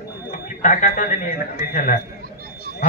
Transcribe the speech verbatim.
টাকাটা নিয়ে দিছে না